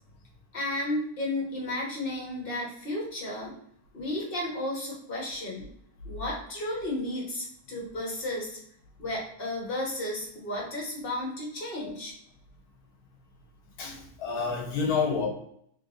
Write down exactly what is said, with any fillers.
And in imagining that future, we can also question what truly needs to persist whe- uh, versus what is bound to change. Uh, you know what?